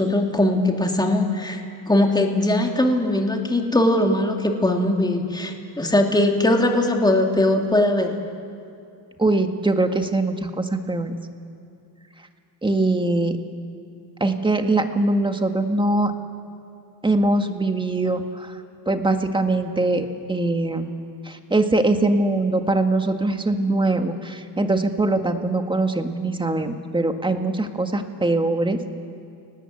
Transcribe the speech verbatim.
Nosotros como que pasamos, como que ya estamos viviendo aquí todo lo malo que podamos vivir. O sea, ¿qué, qué otra cosa puede- peor puede haber? Uy, yo creo que sí hay muchas cosas peores. Y es que la- como nosotros no hemos vivido, pues básicamente eh, ese, ese mundo, para nosotros eso es nuevo. Entonces, por lo tanto, no conocemos ni sabemos, pero hay muchas cosas peores